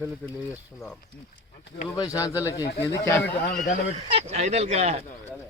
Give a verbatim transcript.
తెలియజేస్తున్నాం. రూపాయి శాంతలకి